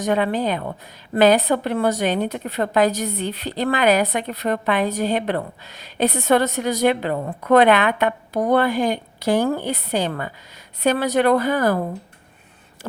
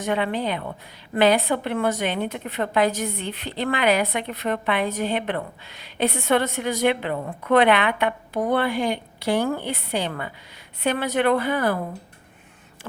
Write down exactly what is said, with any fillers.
Jerameel, Messa, o primogênito, que foi o pai de Zif, e Maressa, que foi o pai de Hebron. Esses foram os filhos de Hebron: Corá, Tapua, Requem e Sema. Sema gerou Raão.